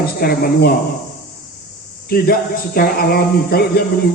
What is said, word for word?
secara manual, tidak secara alami. Kalau dia